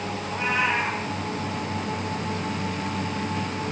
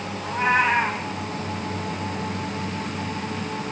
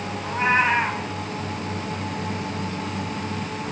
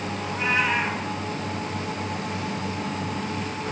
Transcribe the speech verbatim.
(no speech)